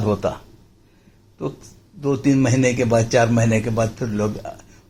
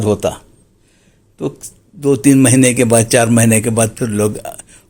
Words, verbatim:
होता। तो दो तीन महीने के बाद, चार महीने के बाद फिर लोग